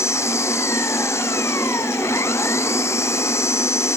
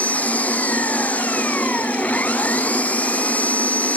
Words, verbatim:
(no speech)